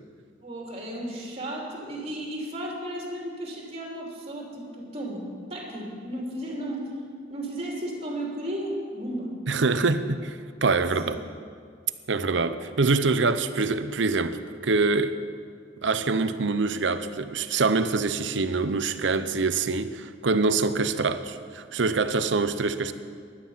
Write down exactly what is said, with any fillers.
Porra, é um chato e, e- e faz, parece mesmo para chatear uma pessoa. Tipo, toma, está aqui. Não, fizer, não, não fizesse isto ao meu querido, bumba. Pá, é verdade. É verdade. Mas os teus gatos, por exe- por exemplo, que acho que é muito comum nos gatos, por exemplo, especialmente fazer xixi no- nos cantos e assim, quando não são castrados. Os teus gatos já são os três castrados.